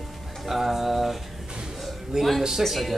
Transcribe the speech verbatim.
Uh, leading the six, I guess.